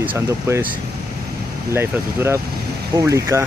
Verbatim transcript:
Utilizando pues la infraestructura pública